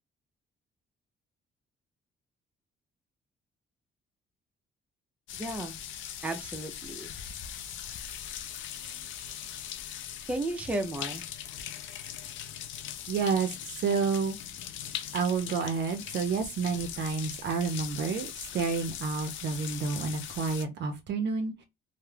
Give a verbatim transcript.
Yeah, absolutely. Can you share more? Yes, so I will go ahead. So, yes, many times I remember staring out the window on a quiet afternoon,